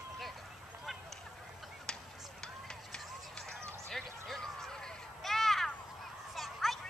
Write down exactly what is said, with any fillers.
There you go. There you go. Down. Set. Hike.